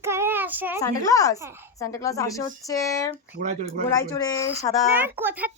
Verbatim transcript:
Santa Claus Santa Claus আসে হচ্ছে ঘোড়ায় চড়ে সাদা